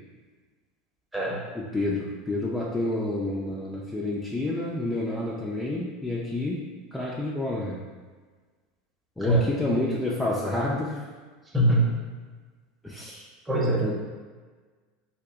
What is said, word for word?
É. O Pedro. Pedro bateu no- na, na Fiorentina, não deu nada também. E aqui, craque de bola, né? Ou aqui tá muito defasado. Pois é. Então,